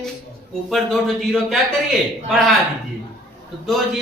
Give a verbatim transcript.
ऊपर दो तो जीरो क्या करिए बढ़ा दीजिए, तो दो जीरो